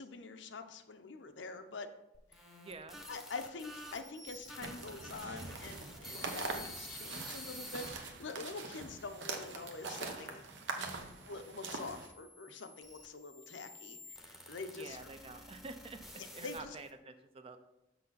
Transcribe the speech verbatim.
souvenir shops when we were there, but yeah, I, I think I think as time goes on and, and it's changed a little bit, li- little kids don't really know if something lo- looks off or, or something looks a little tacky. They just Yeah, they don't. yeah, They're they not just paying attention to those.